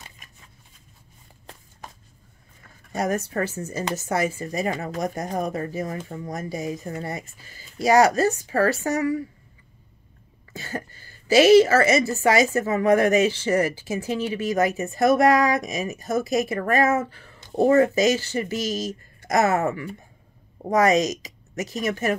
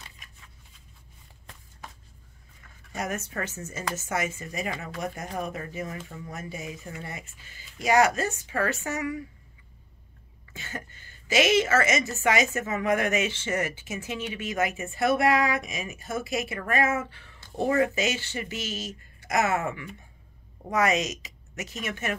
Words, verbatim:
Yeah, this person's indecisive. They don't know what the hell they're doing from one day to the next. Yeah, this person, they are indecisive on whether they should continue to be like this hoe bag and hoe cake it around, or if they should be um, like the King of Pentacles